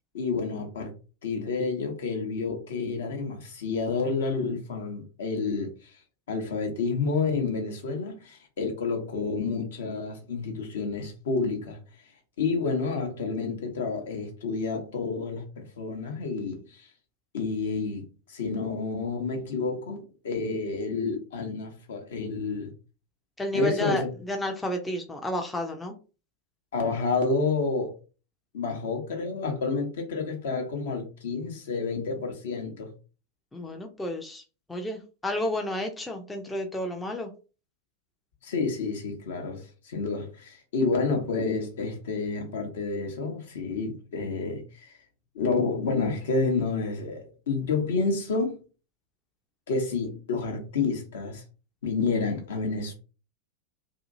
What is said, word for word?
Y bueno, a partir de ello, que él vio que era demasiado el, alfa- el alfabetismo en Venezuela, él colocó muchas instituciones públicas. Y bueno, actualmente traba- eh, estudia a todas las personas y, y si no me equivoco, eh, el, analfa- el, El nivel de, eso, de analfabetismo ha bajado, ¿no? ha bajado, bajó creo, actualmente creo que está como al quince veinte por ciento. Bueno, pues, oye, algo bueno ha hecho dentro de todo lo malo. Sí, sí, sí, claro, sin duda. Y bueno, pues, este, aparte de eso, sí, eh, lo, bueno, es que no es, eh, yo pienso que si los artistas vinieran a Venezuela,